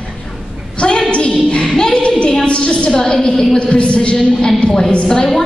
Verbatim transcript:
Plan D. Mandy can dance just about anything with precision and poise, but I want